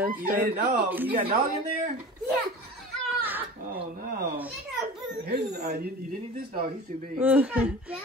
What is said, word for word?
You ate a dog. You got a dog in there? Yeah. Oh no. Here's uh, you, you didn't eat this dog. He's too big.